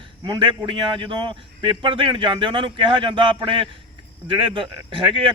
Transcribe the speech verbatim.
ਮੁੰਡੇ ਕੁੜੀਆਂ ਜਦੋਂ ਪੇਪਰ ਦੇਣ ਜਾਂਦੇ ਉਹਨਾਂ ਨੂੰ ਕਿਹਾ ਜਾਂਦਾ ਆਪਣੇ ਜਿਹੜੇ ਹੈਗੇ ਆ